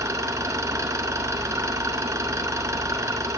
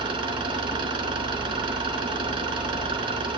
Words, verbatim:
(no speech)